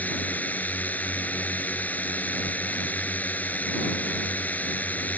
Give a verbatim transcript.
(no speech)